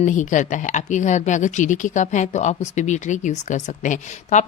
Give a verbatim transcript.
नहीं करता है। आपके घर में अगर चीनी के कप हैं तो आप उस पर भी ट्रिक यूज कर सकते हैं। तो आप